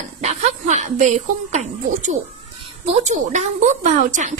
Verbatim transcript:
đã khắc họa về khung cảnh vũ trụ. Vũ trụ đang bước vào trạng